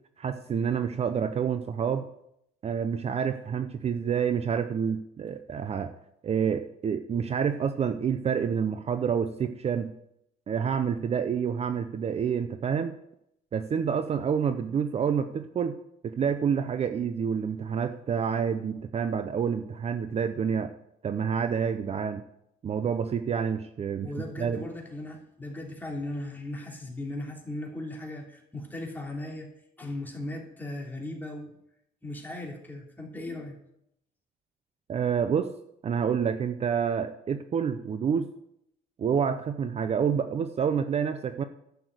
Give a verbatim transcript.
حاسس ان انا مش هقدر اكون صحاب. آه، مش عارف همشي فيه ازاي، مش عارف ال- آه، ه- آه، آه، مش عارف اصلا ايه الفرق بين المحاضرة والسيكشن. آه، هعمل في ده ايه وهعمل في ده ايه، انت فاهم. بس انت اصلا اول ما بتدوس واول ما بتدخل بتلاقي كل حاجة ايزي، والامتحانات عادي، انت فاهم. بعد اول امتحان بتلاقي الدنيا، طب ما هي عادي اهي يا جدعان، الموضوع بسيط يعني، مش مش وده بجد مستاهل. برضك اللي انا ده بجد فعلا اللي انا اللي انا حاسس بيه، ان انا حاسس ان انا كل حاجه مختلفه عنيا، المسميات آه، غريبه ومش عارف كده. فانت ايه رايك؟ آه بص، انا هقول لك انت ادخل ودوس، واوعى تخاف من حاجه. اول بقى بص، اول ما تلاقي نفسك